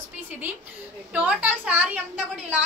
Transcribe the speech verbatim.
piece ఇది total sari అంతా కూడా ఇలా